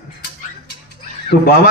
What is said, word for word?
तो बाबा